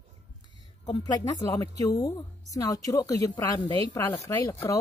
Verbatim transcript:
complex ណាសឡមជូស្ងោជ្រក់គឺយើងប្រើដេងប្រើលក្ខីលក្ខ